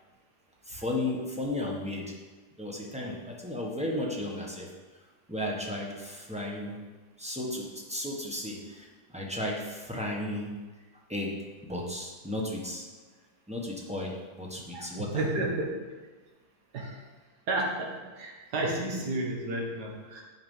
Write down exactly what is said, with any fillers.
funny, funny and weird. There was a time I think I was very much young myself where I tried frying, so to so to say, I tried frying egg, but not with not with oil, but with water. I see serious right now.